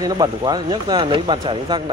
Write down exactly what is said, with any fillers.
Thế nó bẩn quá, nhấc ra lấy bàn chải đánh răng.